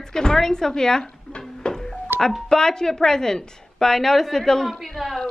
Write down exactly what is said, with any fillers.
Good morning, Sophia. I bought you a present, but I noticed that the